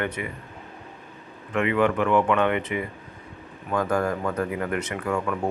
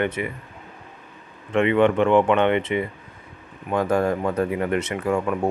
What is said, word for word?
છે, રવિવાર ભરવા પણ આવે છે, માતા માતાજીના દર્શન કરવા પણ બહુ